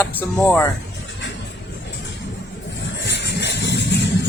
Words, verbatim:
Some more.